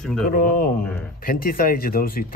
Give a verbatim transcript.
그럼 네. 벤티 사이즈 넣을 수 있다.